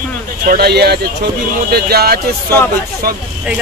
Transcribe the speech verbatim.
ছটা ইয়ে আছে, ছবির মধ্যে যা আছে সব সব